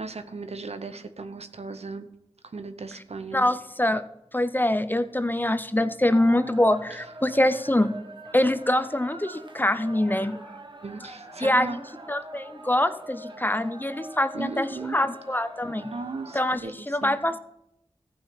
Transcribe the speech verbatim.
Nossa, a comida de lá deve ser tão gostosa. Comida da Espanha. Nossa, pois é, eu também acho que deve ser muito boa. Porque, assim, eles gostam muito de carne, né? Sim. E a gente também gosta de carne. E eles fazem uhum. até churrasco lá também. Nossa, então, a gente não vai passar